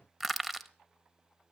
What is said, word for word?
(no speech)